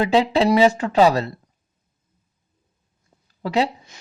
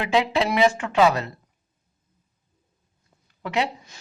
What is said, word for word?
it will take ten minutes to travel. Okay,